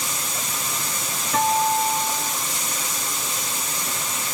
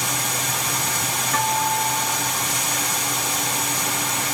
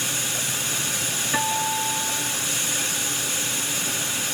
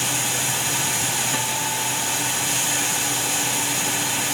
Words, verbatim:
(no speech)